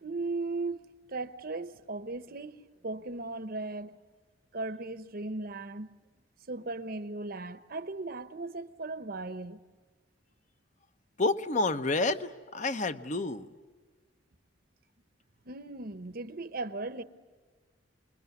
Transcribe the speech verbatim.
Mm, Tetris, obviously, Pokemon Red, Kirby's Dream Land, Super Mario Land. I think that was it for a while. Pokemon Red? I had blue. Mm, did we ever